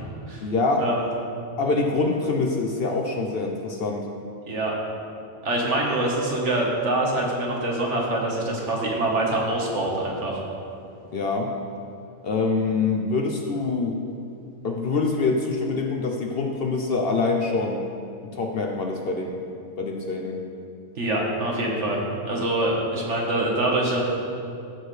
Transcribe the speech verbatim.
Ja, Ja, aber die Grundprämisse ist ja auch schon sehr interessant. ja. Aber ich meine nur, es ist sogar, da ist halt sogar noch der Sonderfall, dass sich das quasi immer weiter ausbaut einfach. Ja. Ähm, würdest du, du würdest mir jetzt zustimmen mit dem Punkt, dass die Grundprämisse allein schon ein Top-Merkmal ist bei dem, bei dem Serien? Ja, auf jeden Fall. Also, ich meine, da, dadurch,